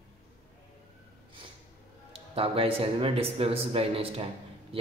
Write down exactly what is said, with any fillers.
तो आप गाइस में डिस्प्ले वर्सेस ब्राइटनेस है